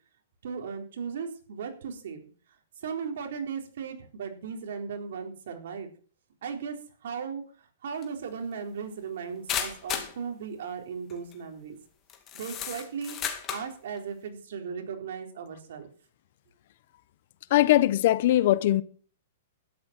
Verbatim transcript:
to uh, chooses what to save. Some important days fade, but these random ones survive. I guess how how the sudden memories reminds us of who we are in those memories. They quietly ask as if it's to recognize ourselves. I get exactly what you mean.